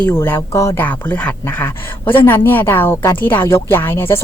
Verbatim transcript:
อยู่แล้วก็ดาวพฤหัสนะคะเพราะฉะนั้นเนี่ยดาวการที่ดาวยกย้ายเนี่ยจะ